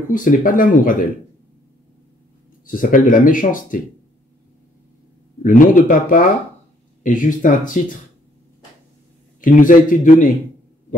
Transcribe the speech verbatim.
Du coup, ce n'est pas de l'amour, Adèle. Ça s'appelle de la méchanceté. Le nom de papa est juste un titre qui nous a été donné